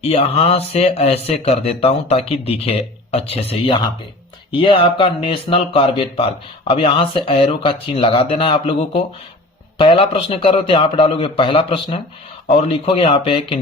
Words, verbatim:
यहां से ऐसे कर देता हूं ताकि दिखे अच्छे से। यहां पे ये आपका नेशनल कार्बेट पार्क। अब यहां से एरो का चिन्ह लगा देना है आप लोगों को। पहला प्रश्न कर रहे थे, यहां पे डालोगे पहला प्रश्न और लिखोगे यहाँ पे कि